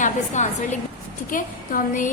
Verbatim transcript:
यहाँ पे इसका आंसर लिख, ठीक है। तो हमने